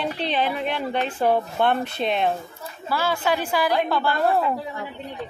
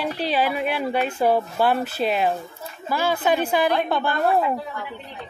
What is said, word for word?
Ano yan guys, so bombshell. Mga sari-sari pabango.